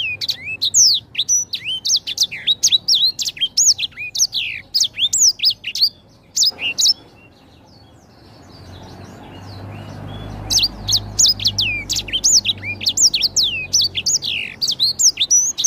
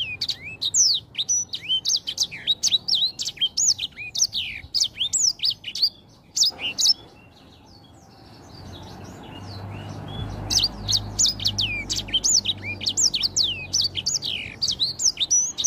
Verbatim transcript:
(no speech)